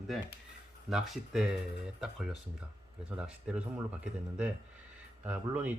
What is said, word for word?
근데 낚싯대에 딱 걸렸습니다. 그래서 낚싯대를 선물로 받게 됐는데, 아, 물론 이